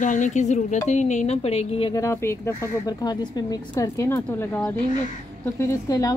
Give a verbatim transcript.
डालने की ज़रूरत ही नहीं ना पड़ेगी। अगर आप एक दफ़ा गोबर खाद इसमें मिक्स करके ना तो लगा देंगे तो फिर इसके अलावा